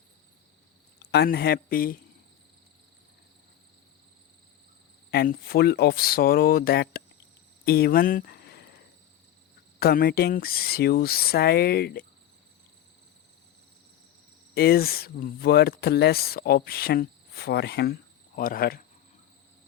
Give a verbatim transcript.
unhappy and full of sorrow that even committing suicide is worthless option for him or her.